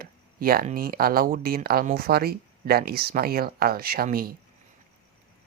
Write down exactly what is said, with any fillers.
yakni Alauddin Al-Mufari dan Ismail Al-Syami.